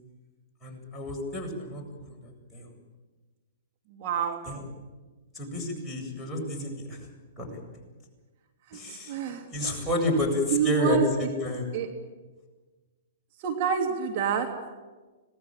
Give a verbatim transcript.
And I was there with my mom to open that. Damn. Wow. Damn. So basically, he was just dating me. God, I think. It's funny, but it's scary at the What? same time. It, so guys do that.